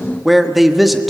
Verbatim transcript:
where they visit.